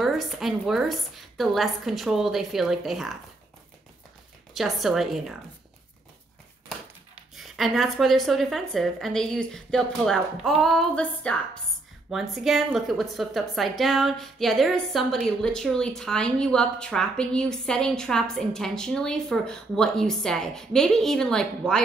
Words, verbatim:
worse and worse, the less control they feel like they have. Just to let you know. And that's why they're so defensive. And they use, they'll pull out all the stops. Once again, look at what's flipped upside down. Yeah, there is somebody literally tying you up, trapping you, setting traps intentionally for what you say. Maybe even like, why